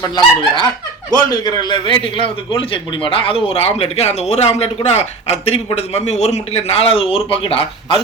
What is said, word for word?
பண்ணலாம் கொடுக்குறா. கோல்டு விற்கிற ரேட்டுக்கெல்லாம் வந்து கோல்டு செக் பண்ணி மாட்டா. அது ஒரு ஆம்லெட்டுக்கு அந்த ஒரு ஆம்லெட் கூட அது திருப்பி போட்டது மம்மி ஒரு முட்டையில நாலாவது ஒரு பங்குடா. அது